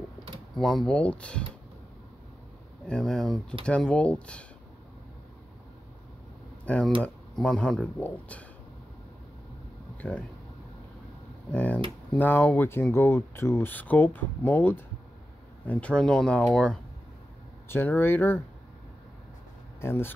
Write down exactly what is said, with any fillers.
one volt, and then to ten volt and one hundred volt. Okay, and now we can go to scope mode and turn on our generator, and the